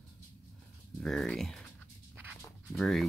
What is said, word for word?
Very, very